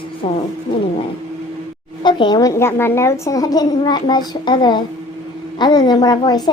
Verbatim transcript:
So, anyway. Okay, I went and got my notes, and I didn't write much other, other than what I've already said.